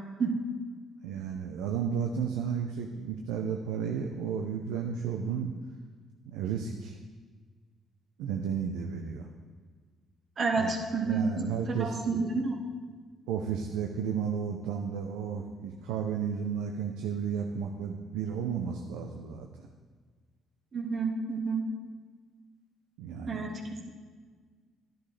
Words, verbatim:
Yani adam zaten sana yüksek miktarda parayı o yüklenmiş olduğun risk nedeniyle veriyor. Evet. Yani herkes ofiste, klimalı ortamda o kahveni yudumlarken çevre yapmakla bir olmaması lazım zaten. Hı hı hı. Yani. Evet, kesin.